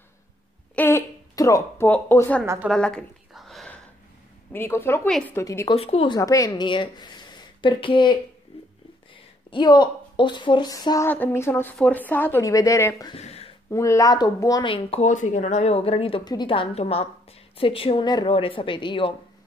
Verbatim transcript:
e troppo osannato dalla critica. Vi dico solo questo, ti dico scusa Penny, eh, perché io ho sforzato, mi sono sforzato di vedere un lato buono in cose che non avevo gradito più di tanto, ma se c'è un errore, sapete, io